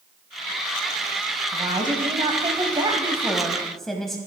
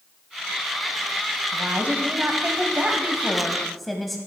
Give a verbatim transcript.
Why did we not think of that before? Said Miss